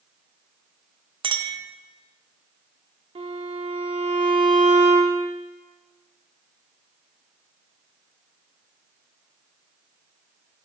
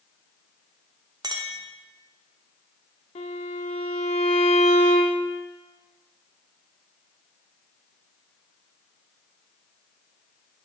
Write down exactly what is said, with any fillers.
(no speech)